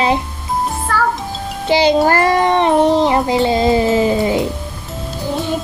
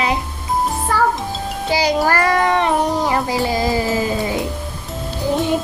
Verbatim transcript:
ส้มเก่งมากนี่เอาไปเลย